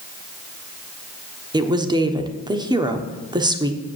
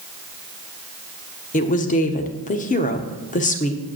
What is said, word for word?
It was David, the hero, the sweet